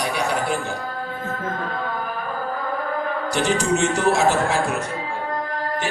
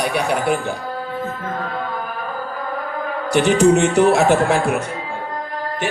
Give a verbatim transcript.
Saiki akhirnya itu enggak. Jadi dulu itu ada pemain bola.